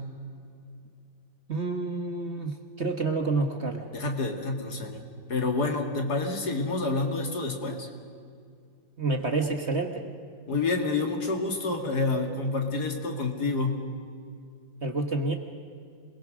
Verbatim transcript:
Mm, creo que no lo conozco, Carlos. Déjate, déjate enseño. Pero bueno, ¿te parece si seguimos hablando de esto después? Me parece excelente. Muy bien, me dio mucho gusto eh, compartir esto contigo. El gusto es mío.